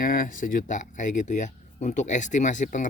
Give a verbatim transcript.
sejuta kayak gitu ya. Untuk estimasi pengerjaan